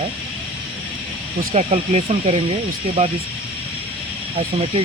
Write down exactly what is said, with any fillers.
उसका कैलकुलेशन करेंगे, उसके बाद इस आइसोमेट्रिक